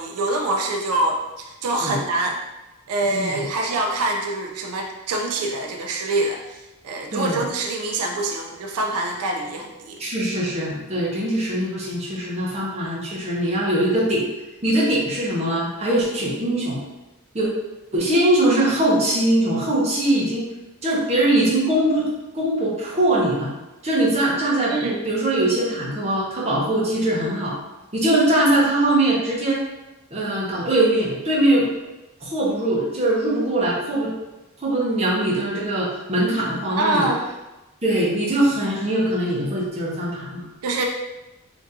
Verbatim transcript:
有的模式就就很难，呃，还是要看就是什么整体的这个实力的，呃，如果整体实力明显不行，就翻盘的概率也很低。是是是，对，整体实力不行，确实那翻盘，确实你要有一个点，你的点是什么？还有选英雄，有有些英雄是后期英雄，后期已经就是别人已经攻不攻不破你了，就你站站在，比如说有些坦克哦，它保护机制很好，你就站在它后面直接呃搞对面，对面破不入，就是入不过来，破不破不了你的这个门槛的话，那你对你就很很有可能也会就是翻盘。就是